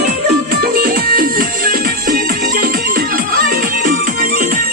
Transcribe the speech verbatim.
(no speech)